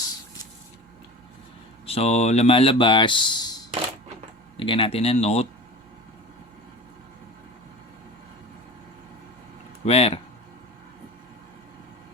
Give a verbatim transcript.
So, lumalabas. Lagyan natin ng note. Where?